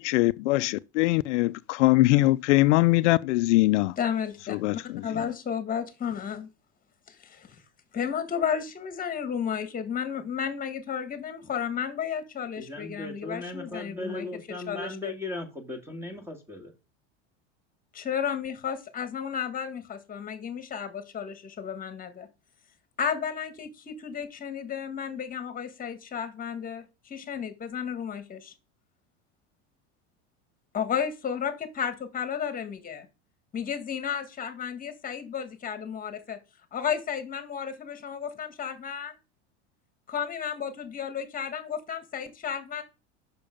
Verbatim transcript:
که باشه بین کامی و پیمان میدم به زینا صحبت کنم. اول صحبت کنم. پیمان تو برای چی میزنی رو مایکت؟ من من مگه تارگت نمیخورم؟ من باید چالش بگیرم دیگه. برای چی میزنی رو مایکت که چالش بگیرم؟ خب بهتون نمیخواست بده. چرا میخواست؟ از همون اول میخواست بده. مگه میشه عباس چالششو به من نده؟ اولا که کی تو دک شنیده من بگم آقای سعید شهرونده؟ کی شنید؟ بزنه رو مایکش. آقای سهراب که پرت و پلا داره میگه. میگه زینا از شهروندی سعید بازی کرده معارفه. آقای سعید من معارفه به شما گفتم شهروند؟ کامی من با تو دیالوگ کردم گفتم سعید شهروند